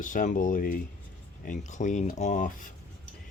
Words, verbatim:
assembly and clean off